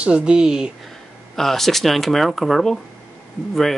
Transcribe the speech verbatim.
This is the uh, sixty-nine Camaro convertible. Very